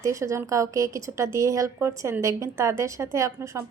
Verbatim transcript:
আত্মীয় স্বজন কাউকে কিছুটা দিয়ে হেল্প করছেন, দেখবেন তাদের সাথে আপনার